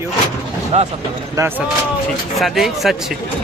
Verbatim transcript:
दस सत्तर ठीक साढ़े सच